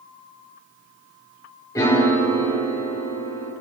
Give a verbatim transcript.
(no speech)